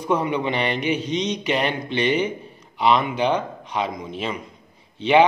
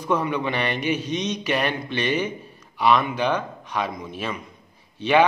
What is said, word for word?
उसको हम लोग बनाएंगे he can play on the harmonium, या